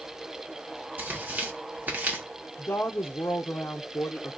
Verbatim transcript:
Dog is whirled around forty or